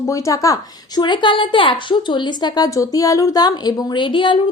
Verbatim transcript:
নব্বই টাকা। সুরেকালনাতে একশো চল্লিশ টাকা জ্যোতি আলুর দাম এবং রেডি আলুর